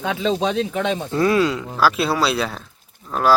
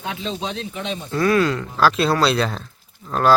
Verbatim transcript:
કાટલે ઉભા જઈને કડાઈમાં હમ આખી હમાઈ જાય.